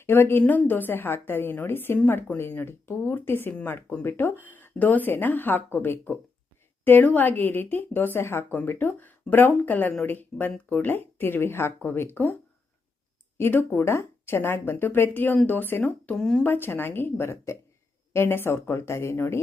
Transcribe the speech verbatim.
ಇವಾಗ ಇನ್ನೊಂದು ದೋಸೆ ಹಾಕ್ತಾ ಇದೀನಿ ನೋಡಿ, ಸಿಮ್ ಮಾಡ್ಕೊಂಡಿದ್ದೀನಿ ನೋಡಿ, ಪೂರ್ತಿ ಸಿಮ್ ಮಾಡ್ಕೊಂಡ್ಬಿಟ್ಟು ದೋಸೆನ ಹಾಕ್ಕೋಬೇಕು. ತೆಳುವಾಗಿ ಈ ರೀತಿ ದೋಸೆ ಹಾಕ್ಕೊಂಡ್ಬಿಟ್ಟು ಬ್ರೌನ್ ಕಲರ್ ನೋಡಿ ಬಂದ ಕೂಡಲೇ ತಿರುವಿ ಹಾಕ್ಕೋಬೇಕು. ಇದು ಕೂಡ ಚೆನ್ನಾಗಿ ಬಂತು. ಪ್ರತಿಯೊಂದು ದೋಸೆನೂ ತುಂಬ ಚೆನ್ನಾಗಿ ಬರುತ್ತೆ. ಎಣ್ಣೆ ಸವರ್ಕೊಳ್ತಾ ಇದ್ದೀನಿ ನೋಡಿ.